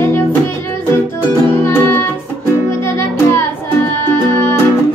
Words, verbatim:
(no speech)